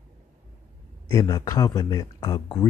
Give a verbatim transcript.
in a covenant agreement